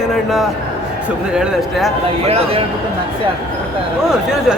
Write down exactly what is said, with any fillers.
ಏನಣ್ಣ ಸುಮ್ಮನೆ ಹೇಳಿದೆ ಅಷ್ಟೇ. ಹ್ಞೂ ಸೀರಿಯಸ್